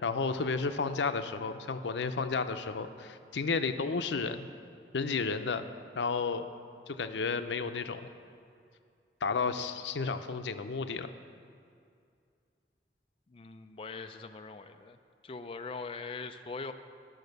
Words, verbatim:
然后特别是放假的时候，像国内放假的时候，景点里都是人，人挤人的，然后就感觉没有那种达到欣赏风景的目的了。嗯，我也是这么认为的。就我认为所有